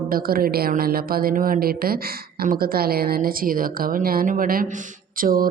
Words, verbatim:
ഫുഡൊക്കെ റെഡി ആവണമല്ലോ. അപ്പോൾ അതിന് വേണ്ടിയിട്ട് നമുക്ക് തലേന്ന് തന്നെ ചെയ്ത് വെക്കാം. അപ്പോൾ ഞാനിവിടെ ചോറ്